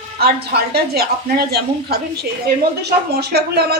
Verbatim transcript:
আর ঝালটা যে আপনারা যেমন খাবেন সেই এর মধ্যে সব মশলাগুলো আমার